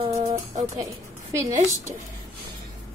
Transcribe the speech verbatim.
Uh, okay, finished.